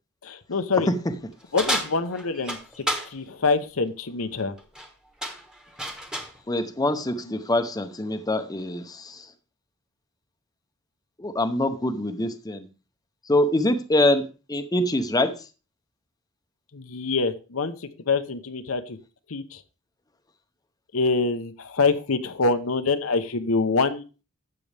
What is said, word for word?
No, sorry. What is one hundred sixty-five centimeter? Wait, one sixty-five centimeter is. Oh, I'm not good with this thing. So is it uh, in inches, right? Yes, one hundred sixty-five centimeter to feet is five feet four. No, then I should be one.